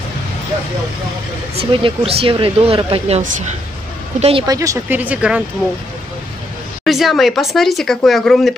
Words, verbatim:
Сегодня курс евро и доллара поднялся. Куда не пойдешь, а впереди Гранд Молл. Друзья мои, посмотрите, какой огромный